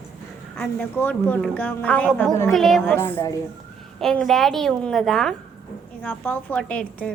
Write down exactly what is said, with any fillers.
அந்த கோட் போட்டிருக்காங்க. அவங்க புக்கிலே எங்கள் டேடி இவங்க தான். எங்கள் அப்பாவும் ஃபோட்டோ எடுத்து